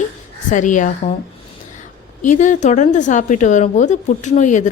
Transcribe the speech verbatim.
சரியாகும். இது தொடர்ந்து சாப்பிட்டு வரும்போது புற்றுநோய் எதிர்ப்பு